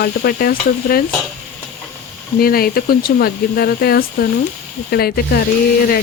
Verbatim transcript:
Salt పట్టేస్తుంది friends. నేనైతే కొంచెం మగ్గిన తర్వాత వేస్తాను. ఇక్కడైతే కర్రీ రెడీ